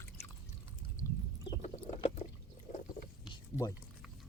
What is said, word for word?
Boy.